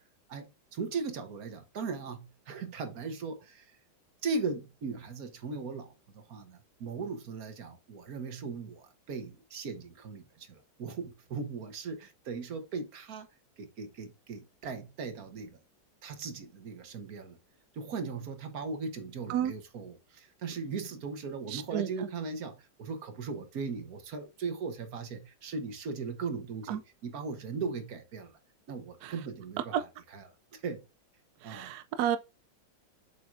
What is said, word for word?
哎，从这个角度来讲，当然啊，坦白说，这个女孩子成为我老婆的话呢，某种程度来讲，我认为是我被陷进坑里面去了。我我是等于说被她给给给给带带到那个她自己的那个身边了。就换句话说，她把我给拯救了，没嗯。有错误。但是与此同时呢，我们后来经常是的。开玩笑，我说可不是我追你，我才最后才发现是你设计了各种东西，啊。你把我人都给改变了，那我根本就没办法离开了。对，啊。呃